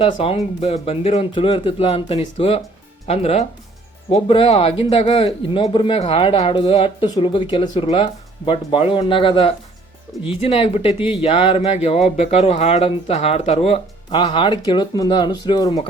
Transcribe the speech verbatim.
Song ಬಂದಿರೋ ಒಂದು ಚಲೋ ಇರ್ತಿತ್ತಲ್ಲ ಅಂತ ಅನಿಸ್ತು. ಅಂದ್ರೆ ಒಬ್ರು ಆಗಿಂದಾಗ ಇನ್ನೊಬ್ರ ಮ್ಯಾಗ ಹಾಡು ಹಾಡೋದು ಅಷ್ಟು ಸುಲಭದ ಕೆಲಸ ಇರಲ್ಲ, ಬಟ್ ಭಾಳ ಒಣ್ಣಾಗದ ಈಜಿನೇ ಆಗಿಬಿಟ್ಟೈತಿ. ಯಾರ ಮ್ಯಾಗ ಯಾವಾಗ ಬೇಕಾದ್ರೂ ಹಾಡಂತ ಹಾಡ್ತಾರೋ ಆ ಹಾಡು ಕೇಳೋತ್ ಮುಂದೆ ಅನುಶ್ರೀ ಅವ್ರ ಮುಖ